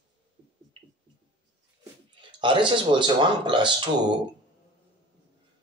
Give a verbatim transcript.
R H S বলছে one plus two